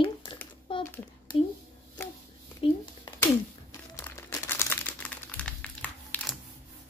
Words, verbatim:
pink, purple, pink, purple, pink, pink.